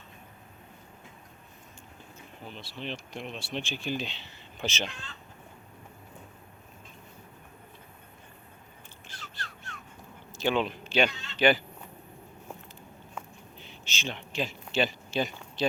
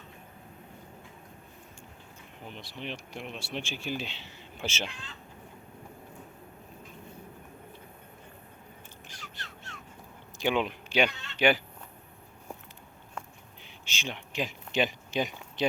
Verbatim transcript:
Odasına yattı, odasına çekildi paşa. Gel oğlum, gel, gel. Şila, gel, gel, gel, gel.